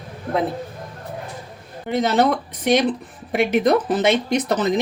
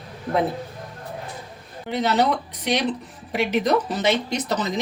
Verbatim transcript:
ಬನ್ನಿ ನೋಡಿ, ನಾನು ಸೇಮ್ ಬ್ರೆಡ್ ಇದು ಒಂದು ಐದು ಪೀಸ್ ತೊಗೊಂಡಿದ್ದೀನಿ.